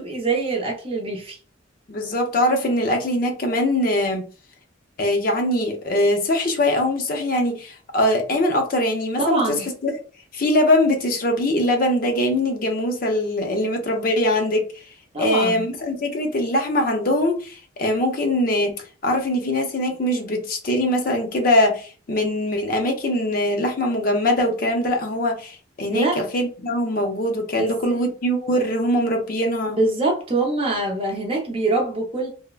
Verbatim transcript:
زي الاكل الريفي. بالظبط. اعرف ان الاكل هناك كمان آه، آه، يعني آه، صحي شويه او مش صحي يعني، آه، امن اكتر. يعني مثلا بتصحي طبعا. الصبح في لبن بتشربيه، اللبن ده جاي من الجاموسه اللي متربيه عندك. آه، طبعا. مثلا فكره اللحمه عندهم، آه، ممكن آه، اعرف ان في ناس هناك مش بتشتري مثلا كده من من اماكن آه، لحمه مجمده والكلام ده. لا، هو هناك لا الخير بتاعهم موجود والكلام ده بس كله، والطيور هم مربيينها. بالظبط، هما هناك بيربوا كل